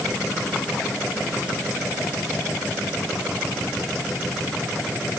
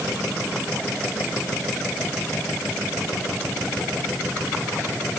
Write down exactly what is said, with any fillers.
(no speech)